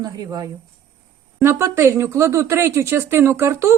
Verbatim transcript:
Нагріваю. На пательню кладу третю частину картоплі.